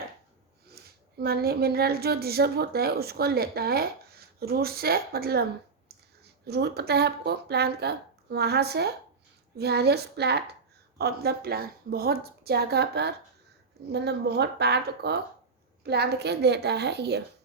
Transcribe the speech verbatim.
Mineral जो deserve होता है उसको लेता है रूट से, मतलब रूट पता है आपको प्लांट का, वहाँ से various part of the plant, बहुत जगह पर मतलब बहुत पार्ट को प्लांट के देता है ये।